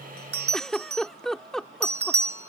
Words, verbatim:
(no speech)